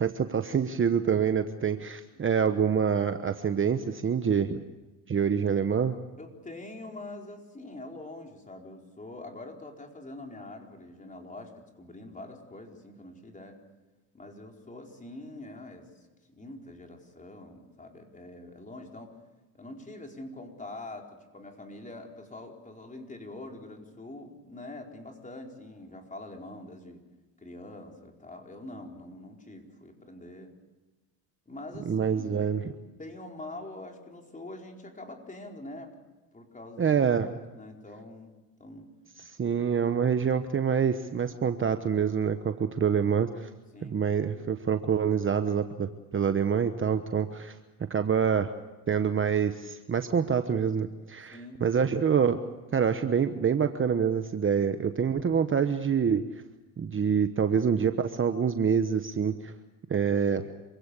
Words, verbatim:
Faz total sentido também, né? Tu tem é, alguma ascendência, assim, de, de origem alemã? Eu tenho, mas assim, é longe, sabe? Eu sou. Agora eu tô até fazendo a minha árvore genealógica, descobrindo várias coisas assim que eu não tinha ideia. Mas eu sou assim, é, é quinta geração, sabe? É, é longe. Então, eu não tive assim um contato, tipo, a minha família, o pessoal, o pessoal do interior do Rio Grande do Sul, né, tem bastante, sim, já fala alemão desde criança e tal. Eu não, não, não tive, fui aprender. Mas Mais assim, velho. bem ou mal, eu acho que no sul a gente acaba tendo, né? Por causa dos É, contatos, né? Então, então sim, é uma região que tem mais, mais contato mesmo, né, com a cultura alemã, sim, mas foram colonizados lá pela, pela Alemanha e tal, então acaba tendo mais, mais contato mesmo, né? sim. Mas eu acho, cara, eu acho bem, bem bacana mesmo essa ideia. Eu tenho muita vontade de, de talvez um dia passar alguns meses assim